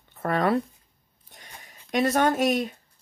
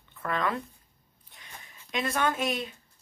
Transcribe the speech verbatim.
crown. And is on a